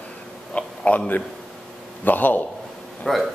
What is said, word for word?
on the the hull. Right.